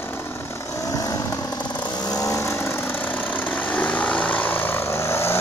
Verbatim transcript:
(no speech)